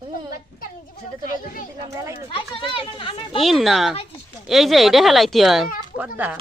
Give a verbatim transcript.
ই না এই যে এটা হেলাইতে হয়